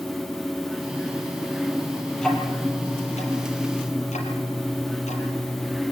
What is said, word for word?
(no speech)